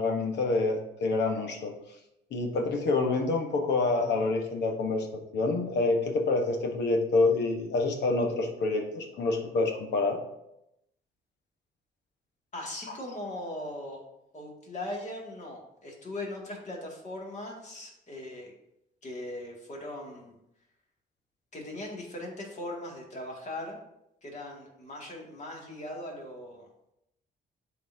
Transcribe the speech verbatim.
herramienta de, de gran uso. Y Patricia, volviendo un poco a- al origen de la conversación, eh, ¿qué te parece este proyecto y has estado en otros proyectos con los que puedes comparar? Así como Outlier, no. Estuve en otras plataformas eh, que fueron, que tenían diferentes formas de trabajar, que eran más, más ligado a lo,